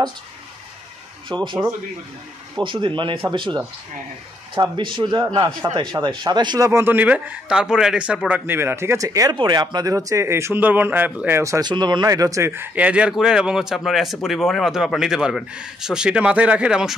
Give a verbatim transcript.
পরশু দিন মানে ছাব্বিশ রোজা ছাব্বিশ রোজা না সাতাইশ সাতাইশ সাতাইশ রোজা পর্যন্ত নিবে, তারপরে অ্যাডেক্সার প্রোডাক্ট নেবে না, ঠিক আছে। এরপরে আপনাদের হচ্ছে এই সুন্দরবন সরি সুন্দরবন না এটা হচ্ছে এয়ার কুরিয়ার এবং হচ্ছে আপনার এসে পরিবহনের মাধ্যমে আপনারা নিতে পারবেন। সো সেটা মাথায় রাখেন এবং